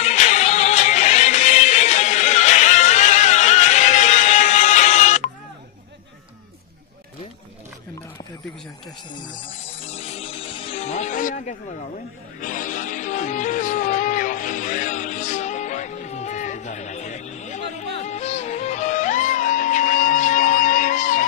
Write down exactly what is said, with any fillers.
Big güzel gerçekten. Makanya agak semagawin.